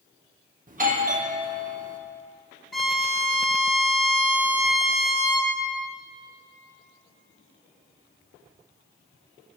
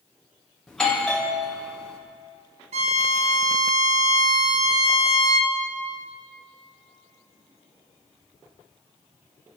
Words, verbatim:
(no speech)